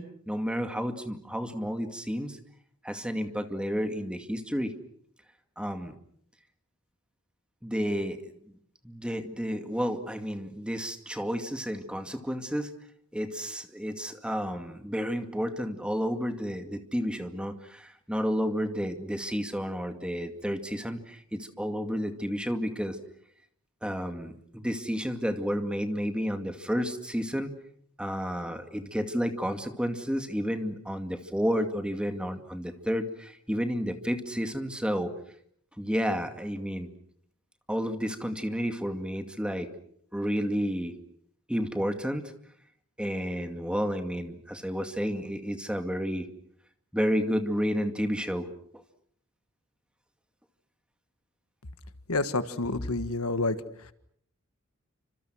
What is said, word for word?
no matter how it's how small it seems, has an impact later in the history. Um, the the the well, I mean, these choices and consequences, it's it's um very important all over the the T V show. No, not all over the the season or the third season. It's all over the T V show because um, decisions that were made maybe on the first season, uh, it gets like consequences even on the fourth or even on, on the third, even in the fifth season. So yeah, I mean, all of this continuity for me, it's like really important. And well, I mean, as I was saying, i- it's a very, very good written T V show. Yes, absolutely. You know, like